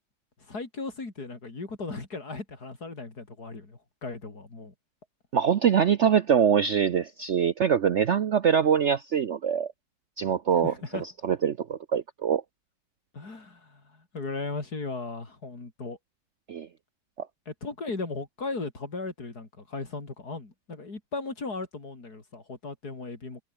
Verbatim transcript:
最強すぎてなんか言うことないからあえて話されないみたいなとこあるよね、北海道はもまあ本当に何食べても美味しいですし、とにかく値段がべらぼうに安いので、地元、それこそ取れてるところとか行くと、う。羨ましいわ、ほんと。いい。あ、え、特にでも北海道で食べられてるなんか海産とかあんの？なんかいっぱいもちろんあると思うんだけどさ、ホタテもエビも